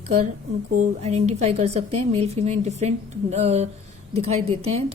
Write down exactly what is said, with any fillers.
कर उनको आइडेंटिफाई कर सकते हैं। मेल फीमेल डिफरेंट दिखाई देते हैं।